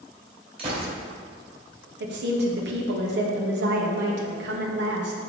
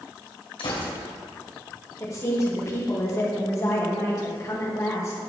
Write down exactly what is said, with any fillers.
It seemed to the people as if the Messiah might have come at last.